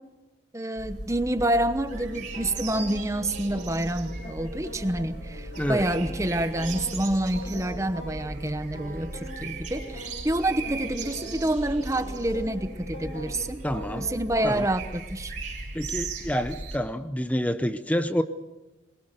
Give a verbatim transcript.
e, dini bayramlar, bir de bir Müslüman dünyasında bayram olduğu için hani Evet. bayağı ülkelerden, Müslüman olan ülkelerden de bayağı gelenler oluyor Türkiye gibi. Bir ona dikkat edebilirsin, bir de onların tatillerine dikkat edebilirsin. O Tamam. seni bayağı Tamam. rahatlatır. Peki yani tamam Disneyland'a gideceğiz. O